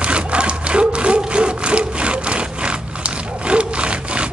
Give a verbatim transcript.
(no speech)